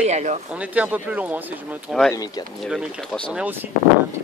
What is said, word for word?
Et alors? On était un peu plus long, hein, si je me trompe. Ouais, deux mille quatre. deux mille quatre. On est aussi un petit